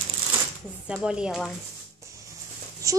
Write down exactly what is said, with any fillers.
заболела.